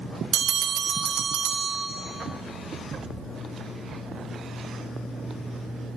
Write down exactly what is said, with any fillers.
(no speech)